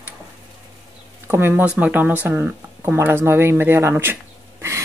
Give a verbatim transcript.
Comimos McDonald's en, como a las nueve y media de la noche.